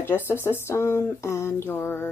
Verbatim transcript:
digestive system and your